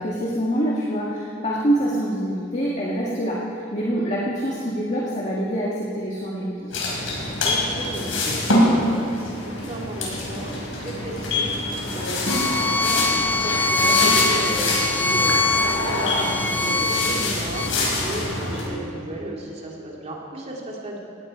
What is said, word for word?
Apprécier ce moment-là, tu vois? Par contre, sa sensibilité, elle reste là. Mais bon, la confiance qu'il développe, ça va l'aider à accepter les soins réguliers. Ok, c'est important d'avoir beaucoup d'informations très précises pour répondre à chaque fois et heu, savoir un petit peu, heu, ses besoins et heu, donner des nouvelles, heu, si ça se passe bien ou si ça se passe pas bien.